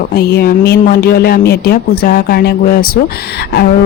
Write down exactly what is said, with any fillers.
main মন্দিৰলৈ আমি এতিয়া পূজাৰ কাৰণে গৈ আছোঁ আৰু